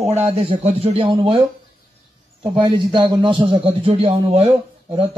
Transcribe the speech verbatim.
वडा अध्यक्ष कतिचोटि आउनुभयो, तपाईले जिताएको नसोच कतिचोटि आउनुभयो र